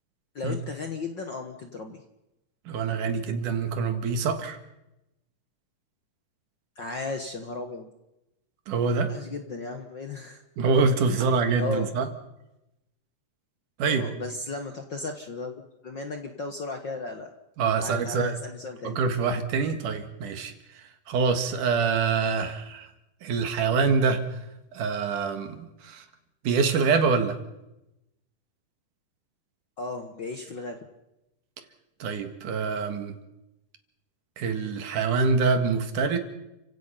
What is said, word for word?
لو انت مم. غني جدا اه ممكن تربيه. لو انا غني جدا ممكن اربيه صقر. عاش يا نهار ابيض. هو عاش ده. جدا يا عم، ايه ده؟ هو قلت بسرعة جدا اه. صح؟ اه طيب. بس لا ما تحتسبش ده- بما انك جبتها بسرعه كده، لا لا. اه تعالى اسألك تعالى سؤال. اسالني سؤال تاني. فكر في واحد تاني، طيب ماشي. خلاص آه الحيوان ده آه بيعيش في الغابة ولا؟ اه بيعيش في الغابه. طيب آه الحيوان ده مفترس؟